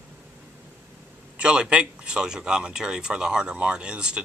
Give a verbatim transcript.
Jolie Pick, social commentary for the Harder Mart Institute.